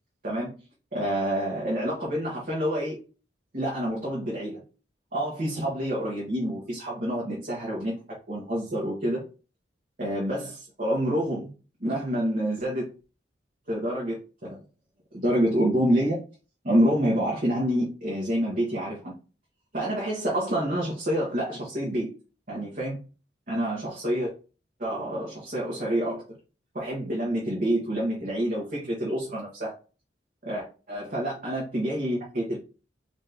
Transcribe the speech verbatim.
تمام. آه العلاقه بيننا حرفيا اللي هو ايه، لا انا مرتبط بالعيله. اه في صحاب ليا قريبين، وفي صحاب بنقعد نتسهر ونضحك ونهزر وكده. آه بس عمرهم مهما زادت درجه درجه قربهم ليا، عمرهم ما يبقوا عارفين عني آه زي ما بيتي عارف عني. فانا بحس اصلا ان انا شخصيه، لا شخصيه بيت يعني، فاهم؟ انا شخصيه شخصيه اسريه اكتر، واحب لمه البيت ولمه العيله وفكره الاسره نفسها. آه، فلا انا اتجاهي ناحيه